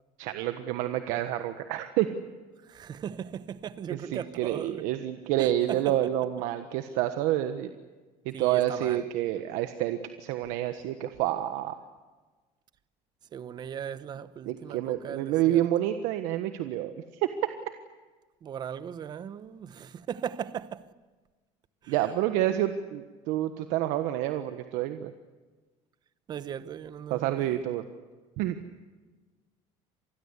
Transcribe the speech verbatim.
Chale, loco, qué mal me cae esa roca. Yo creo Es que a todos, güey. increíble, es increíble lo, lo mal que está, ¿sabes? Y, y Sí, todavía está así de mal. que aesthetic, según ella, así de que fa, Según ella es la de última que me, coca me, del me vi bien desierto. bonita y nadie me chuleó. Por algo será, ¿no? Ya, pero que haya sido, tú, tú estás enojado con ella, güey, porque estoy, güey. No es cierto, yo no ando Estás con nadie. ardidito, güey.